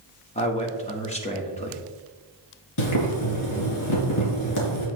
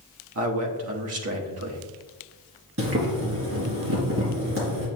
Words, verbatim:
I wept unrestrainedly.